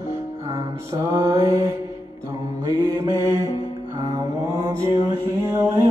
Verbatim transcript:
I'm sorry, don't leave me. I want you here with me.